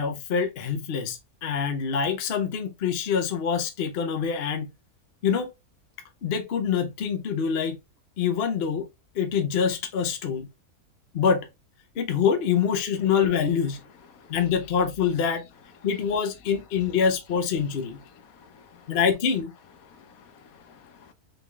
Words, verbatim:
have felt helpless and like something precious was taken away, and you know they could nothing to do, like even though it is just a stone, but it hold emotional values and the thoughtful that it was in India's for century. And I think